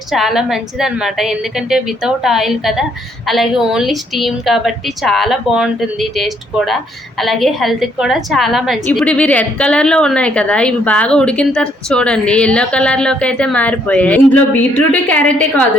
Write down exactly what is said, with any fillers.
చాలా మంచిదన్నమాట. ఎందుకంటే వితౌట్ ఆయిల్ కదా, అలాగే ఓన్లీ స్టీమ్ కాబట్టి చాలా బాగుంటుంది టేస్ట్ కూడా, అలాగే హెల్త్కి కూడా చాలా మంచిది. ఇప్పుడు ఇవి రెడ్ కలర్లో ఉన్నాయి కదా, ఇవి బాగా ఉడికిన తర్వాత చూడండి ఎల్లో కలర్లోకి అయితే మారిపోయాయి. ఇందులో బీట్రూట్ క్యారెటే కాదు,